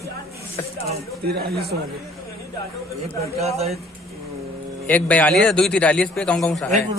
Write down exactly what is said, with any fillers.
तिरालीस एक बयालीस दुई तिरालीस पे कौन कौन सा है?